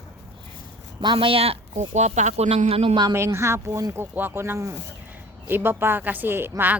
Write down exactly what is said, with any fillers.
Mamaya kukuha pa ako ng ano, mamayang hapon kukuha ko ng iba pa kasi maaga